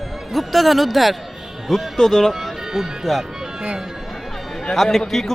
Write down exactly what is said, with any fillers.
গুপ্তধন উদ্ধার। গুপ্তধন উদ্ধার, হ্যাঁ। আপনি কি